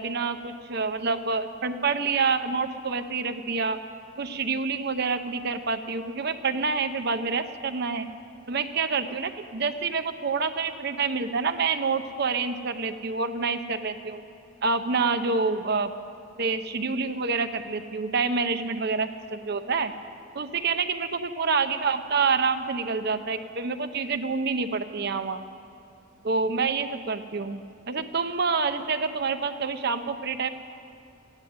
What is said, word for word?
बिना कुछ मतलब पढ़ पढ़ लिया, नोट्स को वैसे ही रख दिया, कुछ शेड्यूलिंग वगैरह नहीं कर पाती हूँ क्योंकि भाई पढ़ना है फिर बाद में रेस्ट करना है। तो मैं क्या करती हूँ ना कि जैसे ही मेरे को थोड़ा सा भी फ्री टाइम मिलता है ना, मैं नोट्स को अरेंज कर लेती हूँ, ऑर्गेनाइज कर लेती हूँ, अपना जो शेड्यूलिंग वगैरह कर लेती हूँ, टाइम मैनेजमेंट वगैरह सिस्टम जो होता है। तो उससे क्या है ना कि मेरे को फिर पूरा आगे का हफ्ता आराम से निकल जाता है, फिर मेरे को चीज़ें ढूंढनी नहीं पड़ती यहाँ वहाँ। तो मैं ये सब करती हूँ। वैसे तुम जैसे अगर तुम्हारे पास कभी शाम को फ्री टाइम